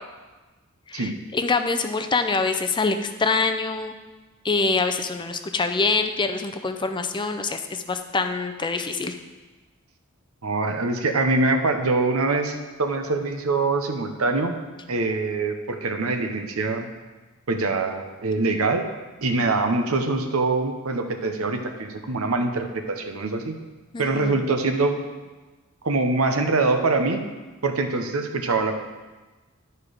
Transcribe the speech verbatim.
Sí, En cambio, en simultáneo a veces sale extraño, eh, a veces uno no escucha bien, pierdes un poco de información, o sea, es, es bastante difícil. no, es que a mí me pa- yo una vez tomé el servicio simultáneo eh, porque era una diligencia pues ya eh, legal y me daba mucho susto pues lo que te decía ahorita que hice como una mala interpretación o algo así, pero Ujú. resultó siendo como más enredado para mí porque entonces escuchaba la